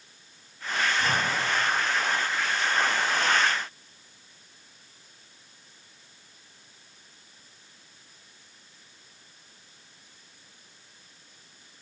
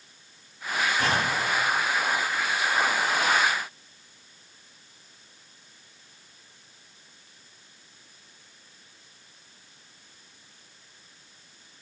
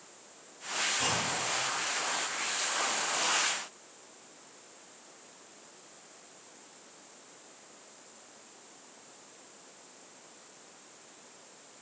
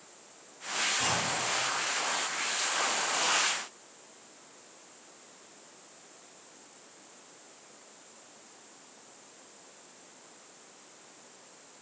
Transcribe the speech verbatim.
(no speech)